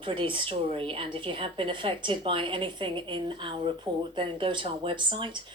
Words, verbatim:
Pretty story, and if you have been affected by anything in our report, then go to our website